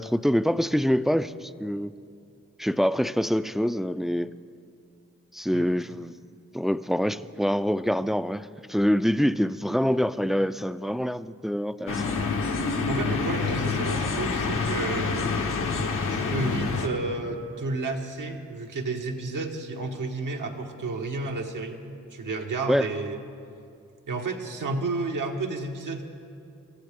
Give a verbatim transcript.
trop tôt, mais pas parce que j'aimais pas, juste parce que, je sais pas, après, je suis passé à autre chose, mais c'est, je, j'aurais- en vrai, je pourrais regarder en vrai. Parce que le début était vraiment bien, enfin, il a, ça a vraiment l'air d'être euh, intéressant. En fait, le problème de ces séries psychologiques, c'est que tu peux vite euh, te lasser, vu qu'il y a des épisodes qui, entre guillemets, apportent rien à la série. Tu les regardes Ouais, et, et en fait, c'est un peu, il y a un peu des épisodes